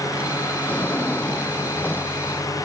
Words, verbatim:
(no speech)